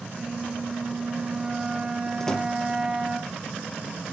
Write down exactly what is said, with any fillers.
(no speech)